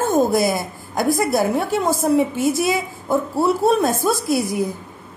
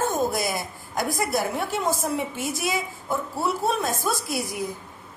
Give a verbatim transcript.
हो गए हैं। अब इसे गर्मियों के मौसम में पीजिए और कूल कूल महसूस कीजिए।